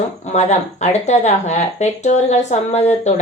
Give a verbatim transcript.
மதம். அடுத்ததாக பெற்றோர்கள் சம்மதத்துடன்